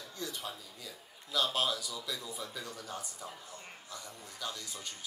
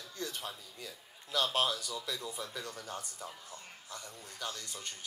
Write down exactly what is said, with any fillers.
乐团里面，那包含说贝多芬，贝多芬大家知道的哈，啊，很伟大的一首曲子。